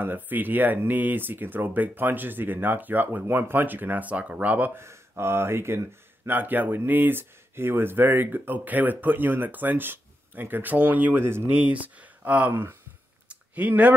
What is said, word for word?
On the feet, he had knees. He can throw big punches. He can knock you out with one punch. You cannot Sakuraba. Uh, he can knock you out with knees. He was very okay with putting you in the clinch and controlling you with his knees. Um, he never